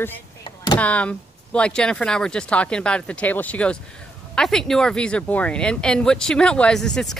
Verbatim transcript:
Um, like Jennifer and I were just talking about at the table, she goes, I think new R Vs are boring. And, and what she meant was, is it's